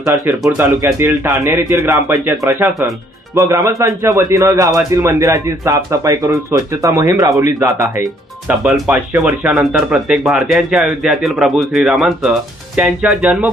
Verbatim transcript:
शिरपूर तालुक्यातील ठाणेर येथील ग्रामपंचायत प्रशासन व ग्रामस्थांच्या वतीनं गावातील मंदिराची साफसफाई करून स्वच्छता मोहीम राबवली जात आहे। तब्बल पाचशे वर्षानंतर प्रत्येक भारतीयांच्या अयोध्यातील प्रभू श्रीरामांचं त्यांच्या जन्म